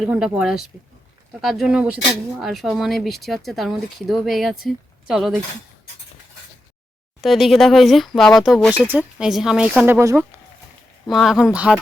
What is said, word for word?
এক ঘন্টা পর আসবে, তো কার জন্য বসে থাকবো। আর সব মানে বৃষ্টি হচ্ছে, তার মধ্যে খিদেও পেয়ে গেছে, চলো দেখি। তো এদিকে দেখো এই যে বাবা তো বসেছে, এই যে আমি এইখানটায় বসবো। মা এখন ভাত